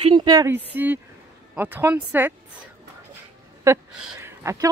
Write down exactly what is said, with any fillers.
qu'une paire ici en trente-sept à